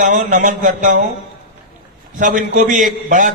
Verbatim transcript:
नमन करता हूं। सब इनको भी एक बड़ा